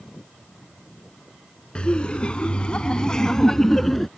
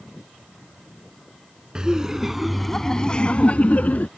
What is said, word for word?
(no speech)